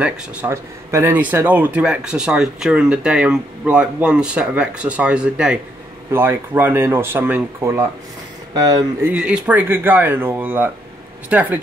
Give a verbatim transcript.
exercise. But then he said, oh, do exercise during the day, and like one set of exercise a day, like running or something, or like um, he's a pretty good guy and all that. It's definitely